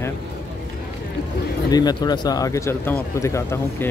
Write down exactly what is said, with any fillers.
हैं। अभी मैं थोड़ा सा आगे चलता हूँ, आपको दिखाता हूँ कि